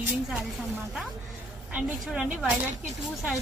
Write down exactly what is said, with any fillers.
Weaving saris అన్నమాట. And చూడండి violet కి టూ సైడ్